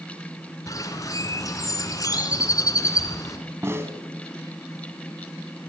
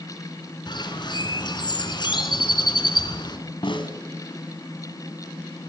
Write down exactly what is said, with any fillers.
(no speech)